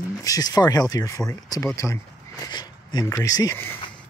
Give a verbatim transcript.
She's far healthier for it. It's about time. And Gracie.